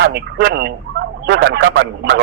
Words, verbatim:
อันนี้ขึ้นด้วยกันกับอัน